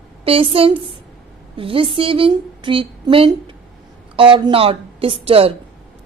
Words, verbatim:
patients receiving treatment are not disturbed.